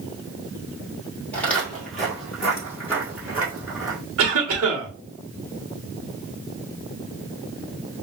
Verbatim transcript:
(no speech)